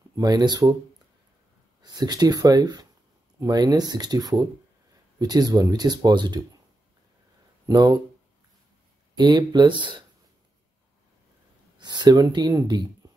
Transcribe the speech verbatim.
minus four, sixty-five minus sixty-four, which is one, which is positive. Now A plus seventeen D,